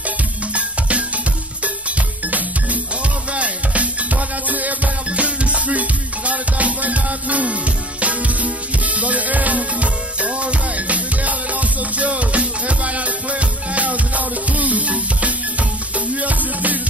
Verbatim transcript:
Everybody out of Players Lounge and all the crew. Yes, indeed.